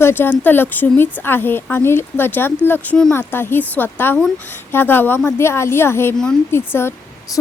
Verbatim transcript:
गजांत लक्ष्मीच आहे आणि गजांत लक्ष्मी माता ही स्वतःहून ह्या गावामध्ये आली आहे म्हणून तिचं